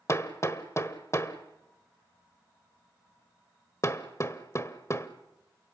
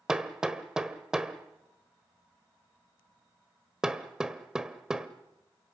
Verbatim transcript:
(no speech)